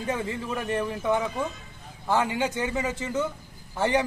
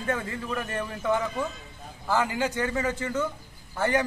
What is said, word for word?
నీళ్లు కూడా లేవు ఇంతవరకు. ఆ నిన్న చైర్మన్ వచ్చిండు, అయ్యా